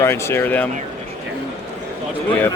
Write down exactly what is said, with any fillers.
Try and share them. We have